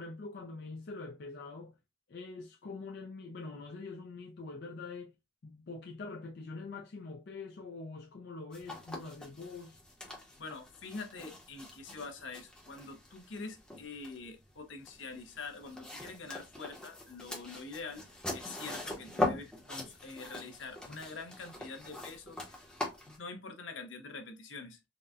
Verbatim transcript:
Por ejemplo, cuando me dijiste lo de pesado, es común en mí, bueno, no sé si es un mito o es verdad de poquitas repeticiones máximo peso, o vos cómo lo ves, cómo lo haces vos. Bueno, fíjate en qué se basa eso. Cuando tú quieres eh, potencializar, cuando tú quieres ganar fuerza, lo, lo ideal es cierto que tú debes eh, realizar una gran cantidad de peso, no importa la cantidad de repeticiones.